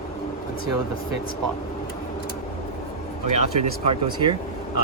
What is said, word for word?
until the fifth spot. Okay, after this part goes here,